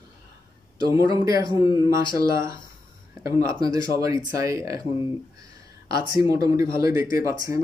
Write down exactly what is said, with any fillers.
তো মোটামুটি এখন মাশাআল্লাহ এখন আপনাদের সবার ইচ্ছায় এখন আছি মোটামুটি ভালোই দেখতে পাচ্ছেন।